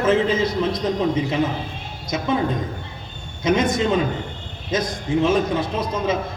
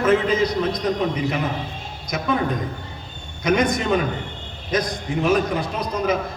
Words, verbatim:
Privatisation మంచిది అనుకోండి, దీనికన్నా చెప్పానండి, అది కన్విన్స్ చేయమనండి. ఎస్ దీనివల్ల ఇంత నష్టం వస్తుందిరా,